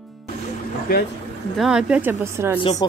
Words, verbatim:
Опять? Да, опять обосрались. Все